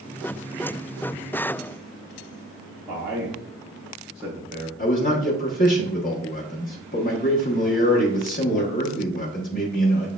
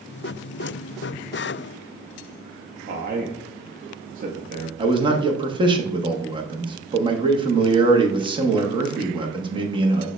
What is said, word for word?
I, said the bear. I was not yet proficient with all the weapons, but my great familiarity with similar earthly weapons made me an